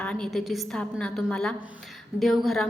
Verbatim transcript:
आणि त्याची स्थापना तुम्हाला देवघरा